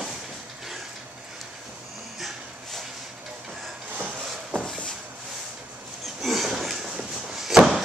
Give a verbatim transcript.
(no speech)